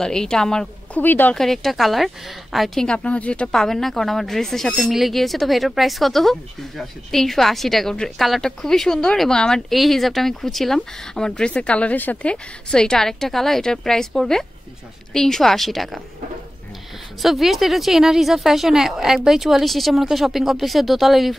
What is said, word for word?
এইটা আমার খুবই দরকারি একটা কালার। আই থিঙ্ক আপনারা হয়তো এটা পাবেন না কারণ আমার ড্রেসের সাথে মিলে গিয়েছে। তো এটার প্রাইস কত? তিনশো আশি টাকা। কালারটা খুবই সুন্দর এবং আমার এই হিজাবটা আমি খুঁজছিলাম আমার ড্রেসের কালারের সাথে। সো এটা আরেকটা কালার, এটার প্রাইস পড়বে তিনশো আশি টাকা। সো ভিউয়ার্স, এটা হচ্ছে এনআর হিজাব ফ্যাশন এক বাই চুয়াল্লিশ ইস্টামলকা শপিং কমপ্লেক্সের দোতলা